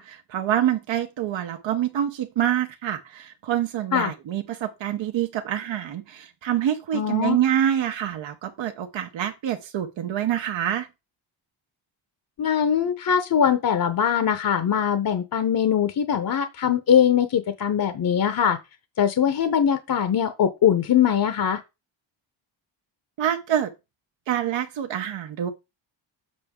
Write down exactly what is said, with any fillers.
เพราะว่ามันใกล้ตัวแล้วก็ไม่ต้องคิดมากค่ะคนส่วนใหญ่ค่ะมีประสบการณ์ดีๆกับอาหารทำให้คุอ๋อยกันได้ง่ายอะค่ะแล้วก็เปิดโอกาสแลกเปลี่ยนสูตรกันด้วยนะคะ งั้นถ้าชวนแต่ละบ้านน่ะค่ะมาแบ่งปันเมนูที่แบบว่าทำเองในกิจกรรมแบบนี้อะค่ะจะช่วยให้บรรยากาศเนี่ยอบอุ่นขึ้นไหมอะคะถ้าเกิดการแลกสูตรอาหารหรือ